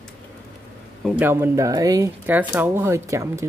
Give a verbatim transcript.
Lúc đầu mình để cá sấu hơi chậm chứ